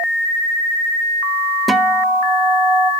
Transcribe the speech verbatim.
(no speech)